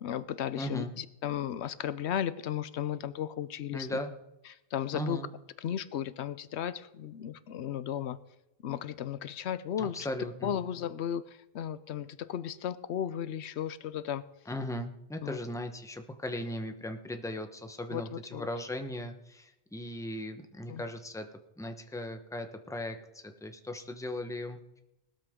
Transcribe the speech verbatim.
э, пытались Мгм. унизить, там оскорбляли, потому что мы там плохо учились. Ну, Да. там забыл Мгм. кто-то книжку или там тетрадь в- в- ну, дома, могли там накричать, вот, что ты Абсолютно. голову забыл, э, вот там ты такой бестолковый или еще что-то там. Мгм. Это же, Вот, знаете, еще поколениями прям передается, особенно вот, вот вот, эти вот. выражения. И мне М. кажется, это, знаете, какая-то проекция. То есть то, что делали